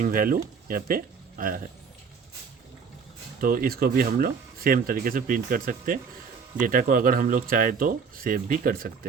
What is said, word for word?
Value यहाँ पे आया है। तो इसको भी हम लोग सेम तरीके से प्रिंट कर सकते हैं। डेटा को अगर हम लोग चाहे तो सेव भी कर सकते हैं।